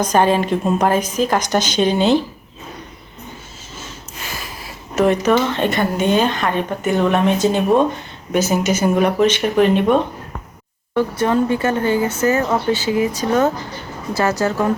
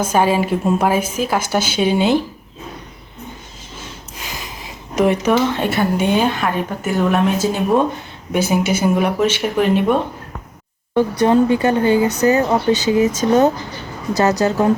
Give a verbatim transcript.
আরিয়ানকে ঘুম পাড়াইছি, কাজটা সেরে নেই। তো এই তো এখান দিয়ে হাঁড়ি পাতিলগুলো মেজে নেব, বেসিং টেসিংগুলো পরিষ্কার করে নিব। লোকজন বিকাল হয়ে গেছে, অফিসে গিয়েছিল, যার যার